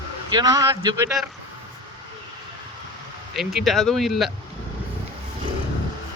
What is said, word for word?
ஓகேண்ணா ஜூபிட்டர் என்கிட்ட அதுவும் இல்லை.